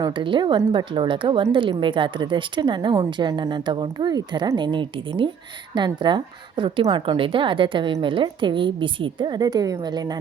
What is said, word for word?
ನೋಡ್ರಿ ಇಲ್ಲಿ ಒಂದು ಬಟ್ಲೊಳಗೆ ಒಂದು ಲಿಂಬೆ ಗಾತ್ರದಷ್ಟು ನಾನು ಹುಣಸೆ ಹಣ್ಣನ್ನು ತೊಗೊಂಡು ಈ ಥರ ನೆನೆ ಇಟ್ಟಿದ್ದೀನಿ. ನಂತರ ರೊಟ್ಟಿ ಮಾಡ್ಕೊಂಡಿದ್ದೆ, ಅದೇ ತವಿ ಮೇಲೆ ತೆವಿ ಬಿಸಿ ಇತ್ತು, ಅದೇ ತೆವಿ ಮೇಲೆ ನಾನು